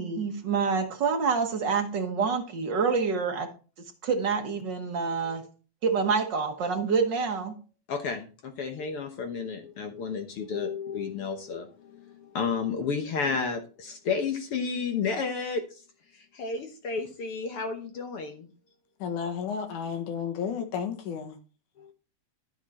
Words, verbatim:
My Clubhouse is acting wonky. Earlier, I just could not even uh, get my mic off, but I'm good now. Okay, okay, hang on for a minute. I wanted you to read Nelsa. Um, we have Stacy next. Hey, Stacy, how are you doing? Hello, hello. I am doing good. Thank you.